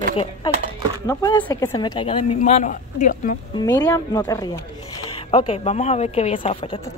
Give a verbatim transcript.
Que, ay, no puede ser que se me caiga de mis manos. Dios, no. Miriam, no te rías. Ok, vamos a ver qué belleza fue.